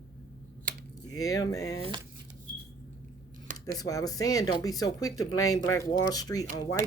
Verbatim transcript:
Yeah, man. That's why I was saying, don't be so quick to blame Black Wall Street on white